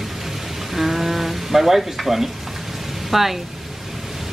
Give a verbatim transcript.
Uh, My wife is funny. Why?